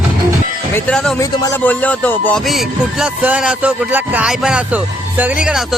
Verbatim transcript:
मित्रांनो, मी तुम्हाला बोललो होतो, बॉबी कुठला सण असो, कुठला काय पण असो, सगळीकडे असतो